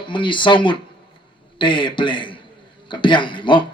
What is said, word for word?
mengisau ngut teh pleng kepiang ni mo